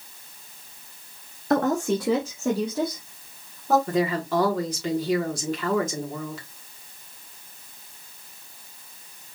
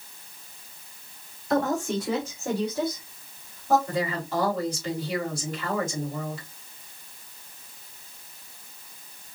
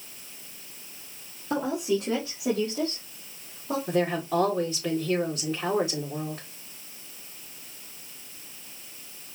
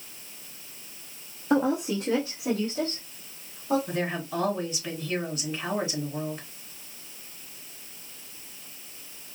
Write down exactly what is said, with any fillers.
"Oh, I'll see to it," said Eustace. "Well, there have always been heroes and cowards in the world."